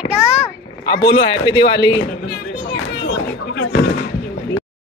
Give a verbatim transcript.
अब बोलो हैप्पी दिवाली।